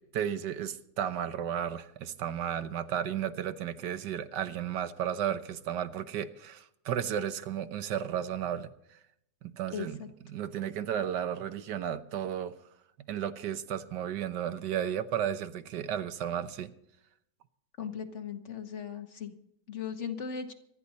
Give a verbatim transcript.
Te dice, está mal robar, está mal matar y no te lo tiene que decir alguien más para saber que está mal, porque por eso eres como un ser razonable. Entonces, Exacto. no tiene que entrar la religión a todo en lo que estás como viviendo el día a día para decirte que algo está mal, sí. Completamente, o sea, sí. Yo siento de hecho